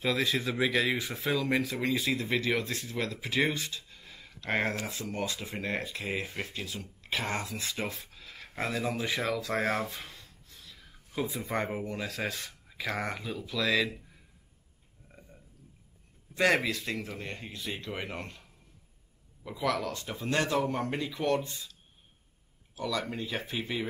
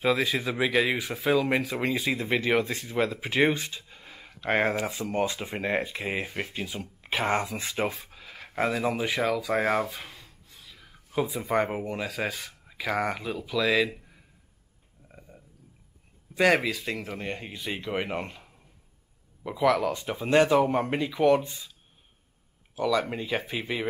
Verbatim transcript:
So this is the rig I use for filming, so when you see the video, this is where they're produced. I then have some more stuff in there, K fifty and some cars and stuff. And then on the shelves I have Hudson five oh one S S, car, little plane, uh, various things on here you can see going on. But quite a lot of stuff. And there's all my mini quads, or like mini F P V